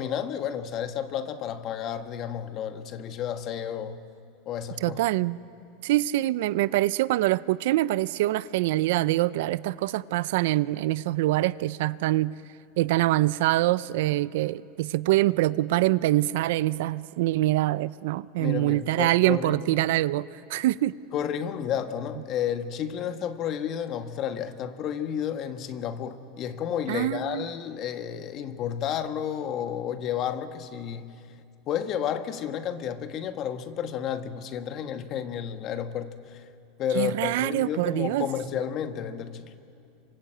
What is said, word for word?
caminando y bueno, usar esa plata para pagar, digamos, lo- el servicio de aseo o esas cosas. Total. Sí, sí, me, me pareció, cuando lo escuché, me pareció una genialidad. Digo, claro, estas cosas pasan en, en esos lugares que ya están eh, tan avanzados, eh, que, que se pueden preocupar en pensar en esas nimiedades, ¿no? En Mira, mira, multar a cor- alguien por corri- tirar algo. corrijo mi dato, ¿no? El chicle no está prohibido en Australia, está prohibido en Singapur. Y es como Ah, ilegal eh, importarlo o llevarlo, que si puedes llevar que si una cantidad pequeña para uso personal, tipo si entras en el, en el aeropuerto, pero qué está raro, prohibido por como Dios. comercialmente vender chicle.